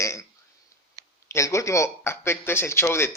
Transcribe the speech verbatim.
Eh, el último aspecto es el show de